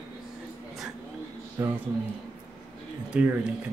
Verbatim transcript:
So, in theory, they can